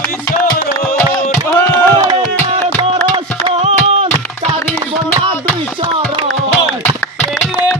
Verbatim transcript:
দর্শন চারিব না দুই চরণ